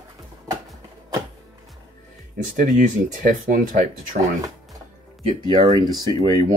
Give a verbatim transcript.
Instead of using Teflon tape to try and get the O-ring to sit where you want